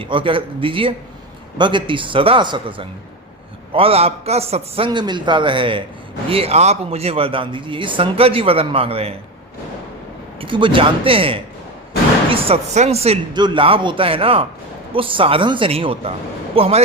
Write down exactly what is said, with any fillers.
और क्या दीजिए, भक्ति सदा सत्संग, और आपका सत्संग मिलता रहे, ये आप मुझे वरदान दीजिए। ये शंकर जी वरदान मांग रहे हैं, क्योंकि वो जानते हैं कि सत्संग से जो लाभ होता है ना, वो साधन से नहीं होता, वो हमारे